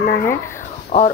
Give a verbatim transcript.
है और